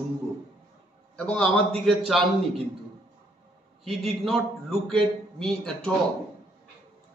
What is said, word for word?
শুনবো, এবং আমার দিকে চাননি, কিন্তু he did not look at me at all.